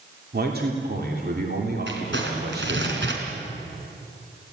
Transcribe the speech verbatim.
My two ponies were the only occupied by sticks.